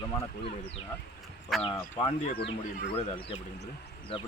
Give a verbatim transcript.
கோயில் இருப்பதால் பாண்டிய கொடுமுடி என்று கூட இது அழைக்கப்படுகின்றது.